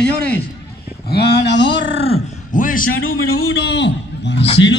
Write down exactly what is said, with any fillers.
Señores, ganador, huesa número uno, Marcelo.